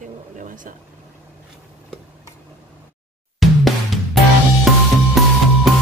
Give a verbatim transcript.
Tengok dah masak.